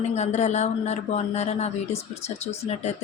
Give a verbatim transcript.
అందరూ ఎలా ఉన్నారు బాగున్నారా? నా వీడియోస్ ఒకసారి చూసినట్టయితే